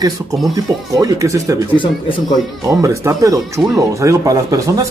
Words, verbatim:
¿Qué es como un tipo koi? ¿Qué es este, viejo? Sí, es un, es un koi. Hombre, está pero chulo. O sea, digo, para las personas